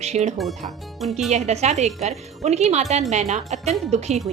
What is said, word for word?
क्षीण हो उठा। उनकी यह दशा देखकर उनकी माता मैना अत्यंत दुखी हुई।